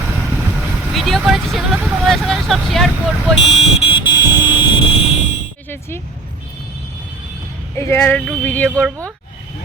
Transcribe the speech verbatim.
Video করেছি সেগুলো তো তোমাদের সাথে সব শেয়ার করবোই। এসেছি এই জায়গাটা একটু ভিডিও করবো।